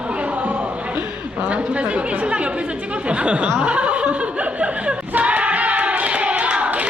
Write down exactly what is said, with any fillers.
아, 잘생긴 신랑 옆에서 찍어도 되나? 아.